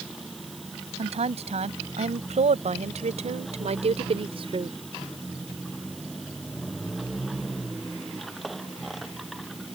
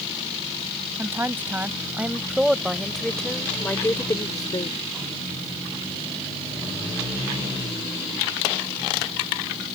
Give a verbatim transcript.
From time to time, I am implored by him to return to my duty beneath his roof.